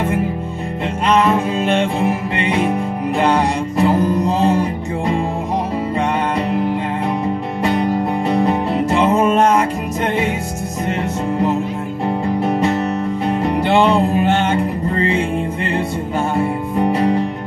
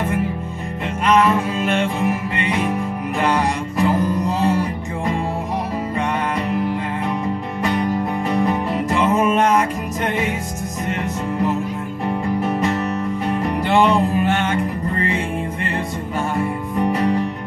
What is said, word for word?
heaven that I'll never be, and I don't want to go home right now. And all I can taste is this moment, and all I can breathe is your life.